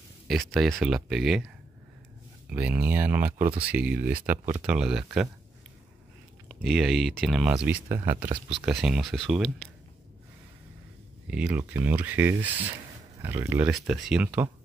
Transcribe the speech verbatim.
Esta ya se la pegué. Venía, no me acuerdo si de esta puerta o la de acá. Y ahí tiene más vista. Atrás pues casi no se suben. Y lo que me urge es arreglar este asiento.